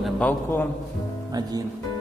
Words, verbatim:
Балкон один.